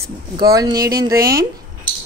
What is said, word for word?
Gold need in rain.